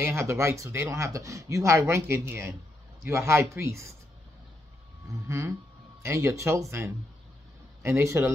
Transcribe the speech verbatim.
They don't have the right to. They don't have the... You high ranking here. You're a high priest. Mm-hmm. And you're chosen. And they should have